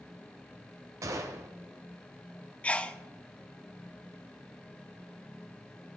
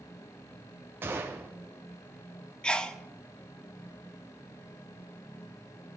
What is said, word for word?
(no speech)